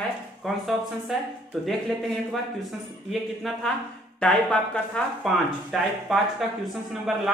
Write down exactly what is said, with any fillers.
है, कौन सा ऑप्शन है? तो देख लेते हैं एक बार क्वेश्चन। ये कितना था? टाइप आपका था पांच, टाइप पांच का क्वेश्चन नंबर